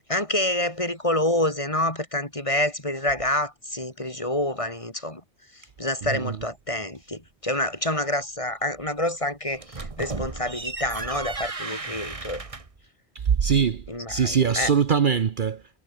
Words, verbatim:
e anche pericolose, no? Per tanti versi, per i ragazzi, per i giovani, insomma, bisogna stare molto Mm. attenti. C'è una, c'è una grassa, una grossa anche responsabilità, no? Da parte dei creator, Sì, sì, sì, immagino. Eh. assolutamente.